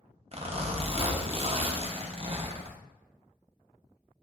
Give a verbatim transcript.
(no speech)